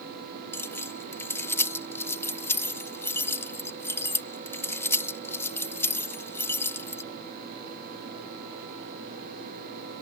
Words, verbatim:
(no speech)